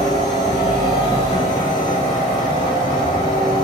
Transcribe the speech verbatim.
(no speech)